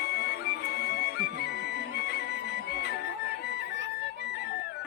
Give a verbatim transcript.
(no speech)